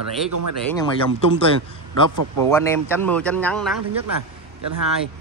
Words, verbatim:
Rẻ cũng phải rẻ nhưng mà dòng trung tiền để phục vụ anh em tránh mưa tránh nắng nắng thứ nhất nè. Thứ hai